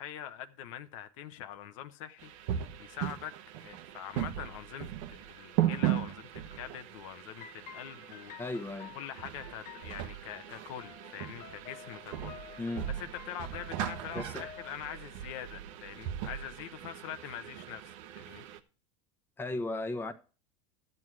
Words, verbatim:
هي قد ما أنت هتمشي على نظام صحّي يساعدك في عامةً أنظمة الكلى وأنظمة الكبد وأنظمة القلب أيوه، أيوه. وكل حاجة كت يعني ك ككُل فاهمني، كجسم ككُل. إمم. بس أنت بتلعب لعبة أنا في الأول وفي بس الآخر أنا عايز الزيادة فاهمني، عايز أزيد وفي نفس الوقت ما أذيش نفسي فاهمني؟ أيوه، أيوه ع